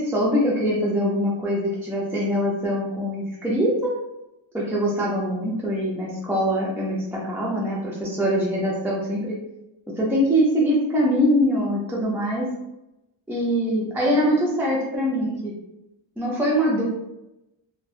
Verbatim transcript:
soube que eu queria fazer alguma coisa que tivesse relação com escrita, porque eu gostava muito e na escola eu me destacava, né, a professora de redação sempre: "Você tem que seguir esse caminho", e tudo mais. E aí era muito certo pra mim que não foi uma dú